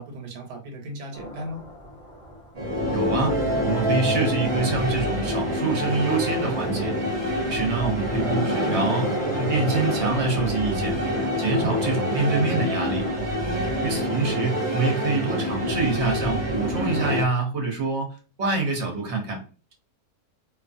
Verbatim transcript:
不同的想法变得更加简单吗？有啊，我们可以设置一个像这种少数声音优先的环节，同时呢，我们可以用纸条、用便签墙来收集意见，减少这种面对面的压力。与此同时，我们也可以多尝试一下，像补充一下呀，或者说换一个角度看看，